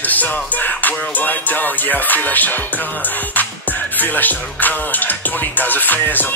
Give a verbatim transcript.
The song, worldwide dog, yeah, I feel like Shah Rukh Khan. Feel like Shah Rukh Khan. twenty thousand fans on